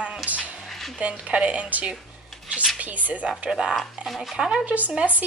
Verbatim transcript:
and then cut it into just pieces after that. And I kind of just messy